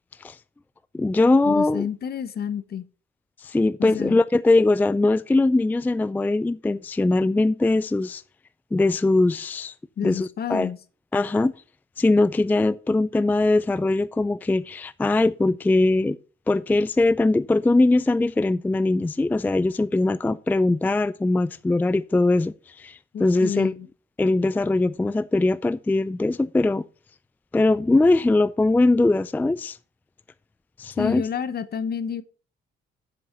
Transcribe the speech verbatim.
No sé, Yo interesante. sí, O pues sea, lo que te digo, o sea, no es que los niños se enamoren intencionalmente de sus, de sus, de de sus sus padres, padres. ajá, sino que ya por un tema de desarrollo como que, ay, porque, porque él se ve tan, di- ¿por qué un niño es tan diferente a una niña? Sí, o sea, ellos empiezan a co- preguntar, como a explorar y todo eso. Entonces él, Sí, él desarrolló como esa teoría a partir de eso, pero, pero meh, lo pongo en duda, ¿sabes? sí, yo ¿Sabes? la verdad también digo.